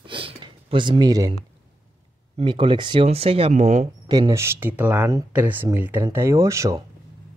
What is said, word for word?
Pues miren, mi colección se llamó Tenochtitlan tres mil treinta y ocho.